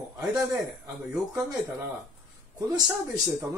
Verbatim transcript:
間ね、あのよく考えたらこのシャーベして楽